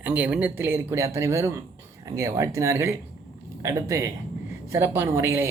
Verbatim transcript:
அங்கே விண்ணத்தில் இருக்கக்கூடிய அத்தனை பேரும் அங்கே வாழ்த்தினார்கள். அடுத்து சிறப்பான முறையிலே